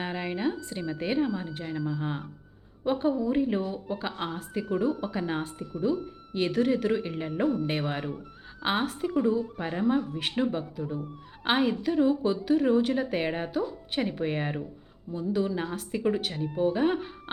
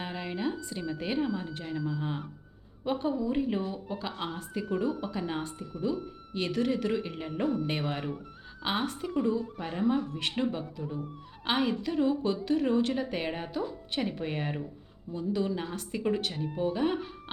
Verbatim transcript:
నారాయణ శ్రీమతే రామానుజాయ నమః. ఒక ఊరిలో ఒక ఆస్తికుడు ఒక నాస్తికుడు ఎదురెదురు ఇళ్లల్లో ఉండేవారు. ఆస్తికుడు పరమ విష్ణు భక్తుడు. ఆ ఇద్దరు కొద్ది రోజుల తేడాతో చనిపోయారు. ముందు నాస్తికుడు చనిపోగా